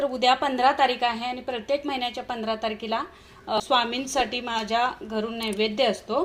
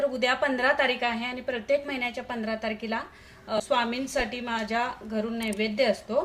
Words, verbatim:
उद्या पंधरा तारीख आहे आणि प्रत्येक महिन्याच्या पंधरा तारखेला स्वामींसाठी माझ्या घरून नैवेद्य असतो।